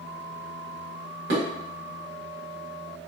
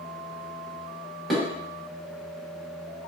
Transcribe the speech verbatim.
(no speech)